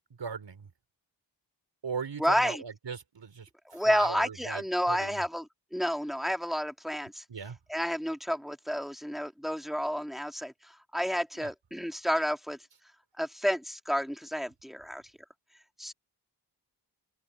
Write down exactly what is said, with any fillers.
gardening, or you talking about, Right. like, just just Well, I flowers, can uh, like, no, I whatever? have a no, no, I have a lot of plants, Yeah. and I have no trouble with those, and tho those are all on the outside. I had Yeah. to start off with a fenced garden 'cause I have deer out here. S